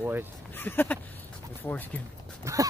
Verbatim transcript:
Boys, the foreskin.